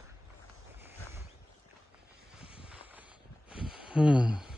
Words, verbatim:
Hmm.